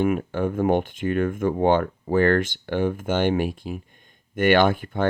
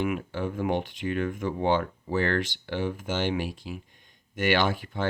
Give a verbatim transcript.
of the multitude of the wares of thy making. They occupy